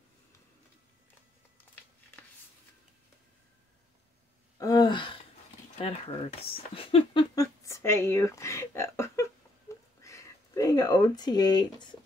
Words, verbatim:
Ugh, that hurts. I tell you, being an O T eight